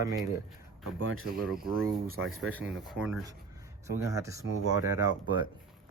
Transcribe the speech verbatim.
I made a, a bunch of little grooves, like especially in the corners. So we're gonna have to smooth all that out, but